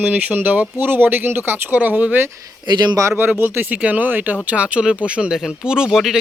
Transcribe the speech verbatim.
Combination দেওয়া, পুরো body কিন্তু কাজ করা হবে। এই যে আমি বারবার বলতেছি কেন, এটা হচ্ছে আঁচলের পোর্শন, দেখেন পুরো বডিটা